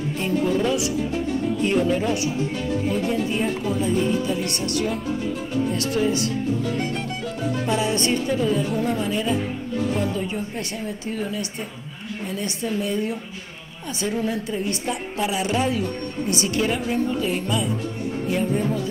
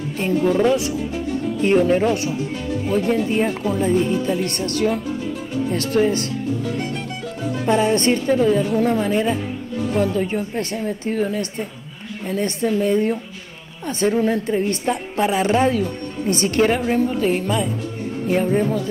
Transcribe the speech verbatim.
engorroso y oneroso. Hoy en día con la digitalización, esto es, para decírtelo de alguna manera, cuando yo empecé metido en este, en este medio, a hacer una entrevista para radio, ni siquiera hablemos de imagen, ni hablemos de